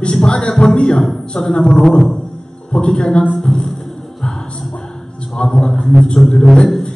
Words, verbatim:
Hvis I brækker jer på en nier, så er den her på en otter. Prøv at kigge her en gang. Det er sgu ret godt, at jeg kan lige fortælle det derude.